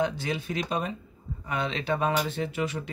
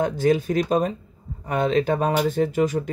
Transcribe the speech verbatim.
Jail free পাবেন। আর এটা বাংলাদেশের চৌষট্টি